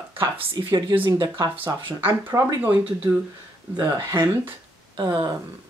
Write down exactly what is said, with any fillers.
cuffs if you're using the cuffs option. I'm probably going to do the hemmed um,